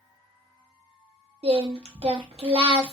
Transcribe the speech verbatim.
in the class.